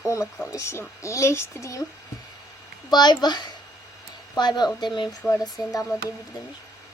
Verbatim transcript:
Onunla konuşayım. İyileştireyim. Bay bay. Bay bay o dememiş bu arada. Senin damla diye biri demiş.